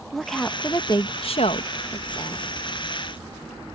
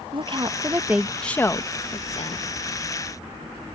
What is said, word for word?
Look out for the big show, it said.